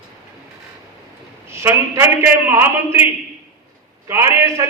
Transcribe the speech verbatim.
संगठन के महामंत्री कार्य